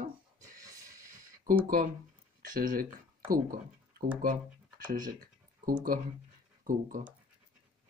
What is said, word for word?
Kółko, krzyżyk, kółko, kółko, krzyżyk, kółko, kółko.